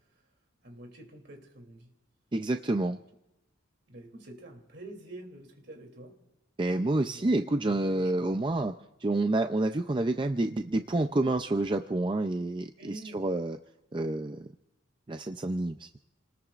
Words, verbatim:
À moitié pompette, comme on dit. Exactement. Bah, écoute, c'était un plaisir de discuter avec toi. Et moi aussi, écoute, je au moins, tu on a on a vu qu'on avait quand même des des des points en commun sur le Japon, hein et et sur, Oui. heu heu, la Seine-Saint-Denis aussi.